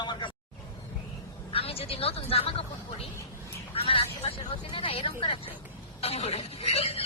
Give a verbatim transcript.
আমি যদি নতুন জামা কাপড় পরি আমার আশেপাশের হোটেলেরা এরকম করে